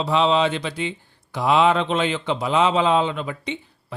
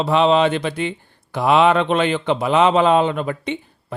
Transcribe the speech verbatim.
భావాధిపతి కారకుల యొక్క బలాబలాలను బట్టి